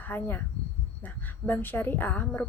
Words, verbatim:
hanya. Nah, bank syariah merupakan